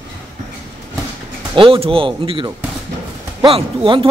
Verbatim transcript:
오, 좋아. 움직이라. 빵! 완투.